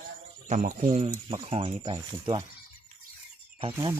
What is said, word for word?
ตำหมักฮุงหมักหอยไปสิตัวพักน้ำ